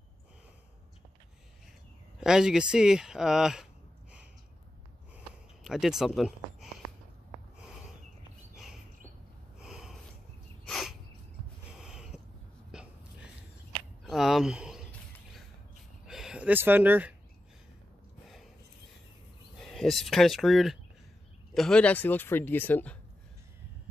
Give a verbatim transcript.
As you can see, uh, I did something. Um, this fender is kind of screwed. The hood actually looks pretty decent.